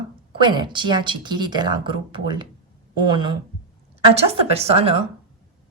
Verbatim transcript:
cu energia citirii de la grupul unu. Această persoană